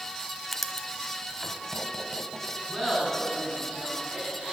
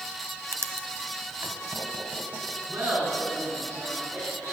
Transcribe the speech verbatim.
(no speech)